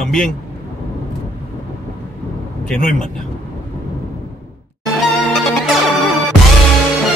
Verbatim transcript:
también que no hay más nada.